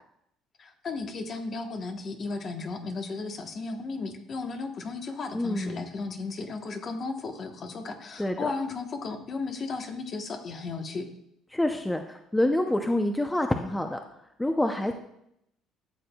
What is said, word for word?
那你可以加目标或难题、意外转折、每个角色的小心愿或秘密，用轮流补充一句话的方式来嗯，推动情节，让故事更丰富和有合作感。对的，偶尔用重复梗，比如每次遇到神秘角色也很有趣。确实，轮流补充一句话挺好的。如果还